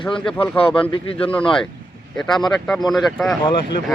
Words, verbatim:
স্বজনকে ফল খাওয়াবো, আমি বিক্রির জন্য নয়। এটা আমার একটা মনের একটা